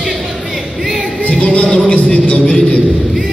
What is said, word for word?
Секундант, руки с ринга уберите.